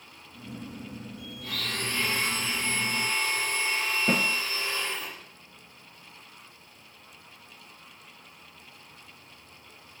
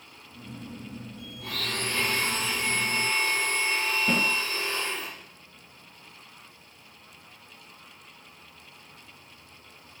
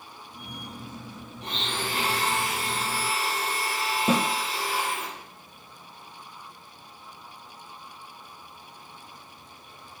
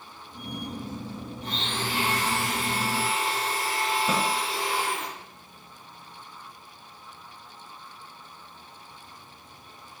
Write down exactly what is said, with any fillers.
(no speech)